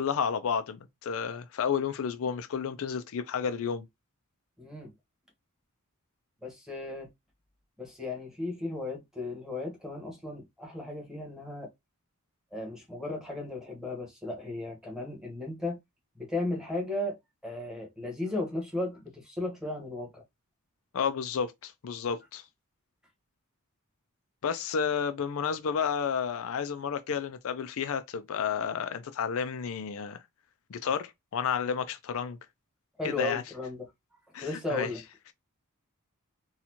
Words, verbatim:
كلها على بعض ما ت في أول يوم في الأسبوع، مش كل يوم تنزل تجيب حاجة لليوم. امم بس بس يعني في في هوايات الهوايات كمان اصلا احلى حاجه فيها انها آه، مش مجرد حاجه انت بتحبها بس، لا هي كمان ان انت بتعمل حاجه آه، لذيذه وفي نفس الوقت بتفصلك شويه عن الواقع. اه بالظبط بالظبط. بس آه، بالمناسبة بقى، عايز المرة الجاية اللي نتقابل فيها تبقى انت تعلمني آه، جيتار وانا اعلمك شطرنج حلو كده قوي يعني. الكلام ده، كنت لسه هقول ماشي. لك.